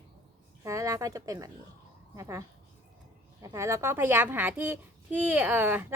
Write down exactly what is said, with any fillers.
แล้วรากก็จะเป็นแบบนี้นะคะนะคะแล้วก็พยายามหาที่ที่เอ่อ